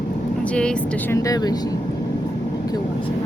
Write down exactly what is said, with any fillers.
যে এই স্টেশনটায় বেশি কেউ আসে না।